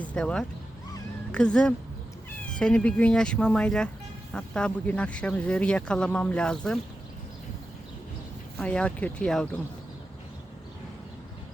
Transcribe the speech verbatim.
Bizde var. Kızım, seni bir gün yaş mamayla, hatta bugün akşam üzeri yakalamam lazım. Ayağı kötü yavrum.